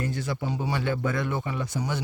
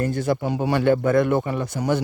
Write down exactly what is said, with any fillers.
सीएनजीचा pump म्हणल्या बऱ्याच लोकांना समज